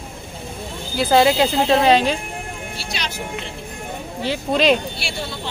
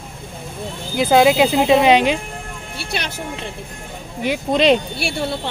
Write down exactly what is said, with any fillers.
ये सारे कैसे मीटर में आएंगे? ये चार सौ मीटर। ये पूरे ये दोनों